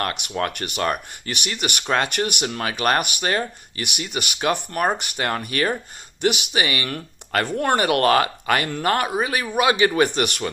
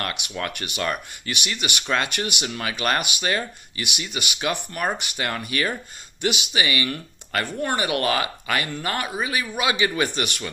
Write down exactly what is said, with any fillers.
Knox watches are. You see the scratches in my glass there? You see the scuff marks down here? This thing, I've worn it a lot. I am not really rugged with this one.